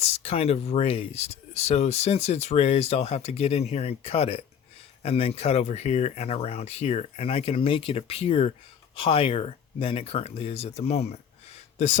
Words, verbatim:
it's kind of raised. So since it's raised, I'll have to get in here and cut it, and then cut over here and around here. And I can make it appear higher than it currently is at the moment. The